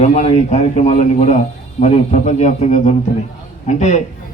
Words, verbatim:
బ్రహ్మాండంగా ఈ కార్యక్రమాలన్నీ కూడా మరి ప్రపంచవ్యాప్తంగా జరుగుతున్నాయి. అంటే